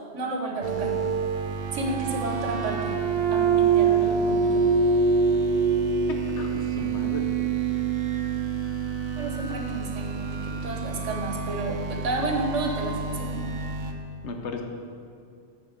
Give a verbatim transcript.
no lo vuelve a tocar. Sino que se va a otra parte a enterrarlo con él. Por eso tranquilos, tengo todas las camas, pero ah, bueno, luego te las enseño. Me parece.